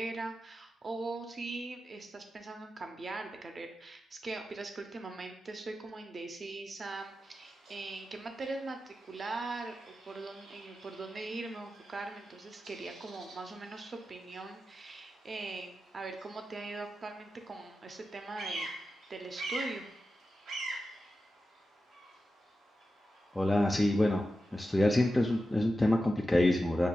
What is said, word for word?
carrera o si estás pensando en cambiar de carrera. Es que, miras que últimamente estoy como indecisa en qué materias matricular o por dónde, en por dónde irme o enfocarme, entonces quería como más o menos tu opinión, eh, a ver cómo te ha ido actualmente con este tema de, del estudio. Hola, sí, bueno, estudiar siempre es un, es un tema complicadísimo, ¿verdad?